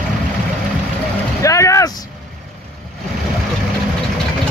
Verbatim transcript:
¡Ya gas!